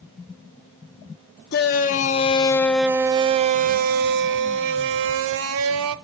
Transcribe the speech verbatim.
Go!